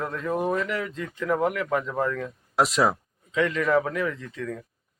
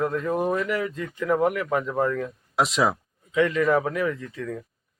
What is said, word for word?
ਦੇਖੋ ਇਹਨੇ ਜਿੱਤੇ ਨਾ ਵਾਲੇ ਪੰਜ ਬਾਜ਼ੀਆਂ। ਅੱਛਾ, ਕਈ ਲੈਣਾ ਬੰਨੇ ਹੋਏ ਜੀਤੇ ਦੀਆਂ।